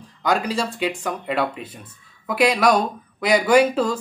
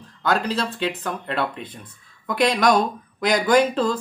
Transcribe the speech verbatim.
organisms get some adaptations. Okay, now we are going to